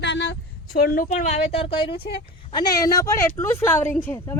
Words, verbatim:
છોડનું પણ વાવેતર કર્યું છે અને એના પણ એટલું જ ફ્લાવરિંગ છે. તમે